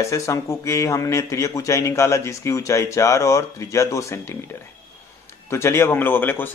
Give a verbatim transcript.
ऐसे शंकु की हमने तिर्यक ऊंचाई निकाला जिसकी ऊंचाई चार और त्रिज्या दो सेंटीमीटर है। तो चलिए अब हम लोग अगले क्वेश्चन